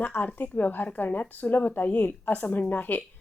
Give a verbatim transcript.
आर्थिक व्यवहार करण्यात सुलभता येईल असं म्हणणं आहे.